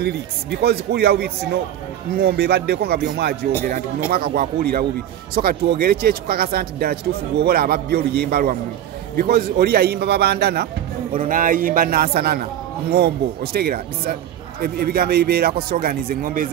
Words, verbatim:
lyrics because kuulira bubi sino ngombe baddeko nga buli omu agyogera nti guno omwaka gwakuwulira bubi so katuwogere ki ekikukakasa nti ddala kituufu gwobola ababbi oluyimba lwammwe because oli yayimba babandana ono n'ayimba nansanana ngombo okitegeera ebigambo ebibeerako sloganize engombe